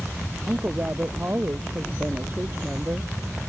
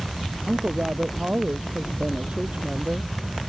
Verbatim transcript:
Uncle Robert Holridge has been a church member.